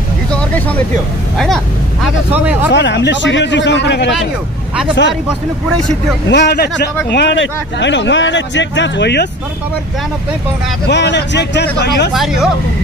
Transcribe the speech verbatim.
हिजो अर्कै समय थियो हैन आज समय अर्कै सर हामीले सिक्युरिटीसँग कुरा गरेको आज पारी बस्नु पुरै सिद्धियो उहाँले उहाँले हैन उहाँले चेक जाँच होइयोस् तर तपाईहरु जान पनि पाउनु आज उहाँले चेक जाँच होइयोस् पारी हो